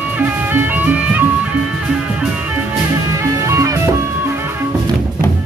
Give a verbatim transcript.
(no speech)